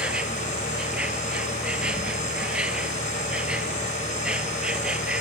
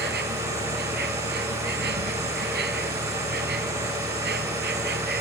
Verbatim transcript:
(no speech)